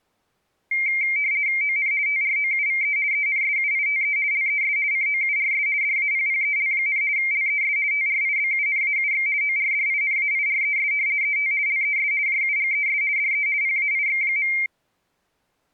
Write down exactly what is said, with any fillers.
(no speech)